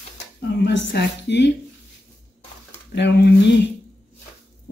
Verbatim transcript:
Vou amassar aqui para unir